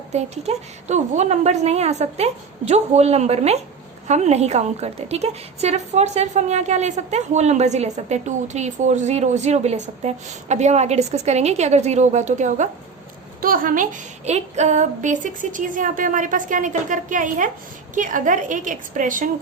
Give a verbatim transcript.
सकते हैं, ठीक है। तो वो नंबर्स नहीं आ सकते जो होल नंबर में हम नहीं काउंट करते, ठीक है। सिर्फ और सिर्फ हम यहाँ क्या ले सकते हैं, होल नंबर्स ही ले सकते हैं, to three four zero zero भी ले सकते हैं। अभी हम आगे डिस्कस करेंगे कि अगर जीरो होगा तो क्या होगा। तो हमें एक बेसिक सी चीज़ यहाँ पे हमारे पास क्या निकल कर के आई है कि अगर एक एक्सप्रेशन